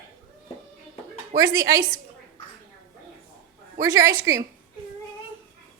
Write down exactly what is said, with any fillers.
Where's the ice? Where's your ice cream?